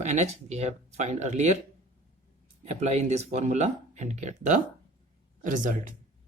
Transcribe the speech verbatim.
N H we have find earlier. Apply in this formula and get the result.